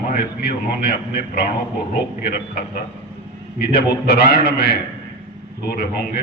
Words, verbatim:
इसलिए उन्होंने अपने प्राणों को रोक के रखा था कि जब उत्तरायण में सूर्य होंगे